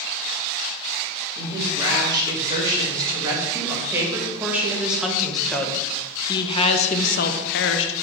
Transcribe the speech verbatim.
In his rash exertions to rescue a favorite portion of his hunting scout, he has himself perished